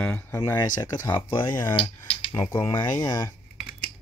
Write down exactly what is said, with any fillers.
Hôm nay sẽ kết hợp với một con máy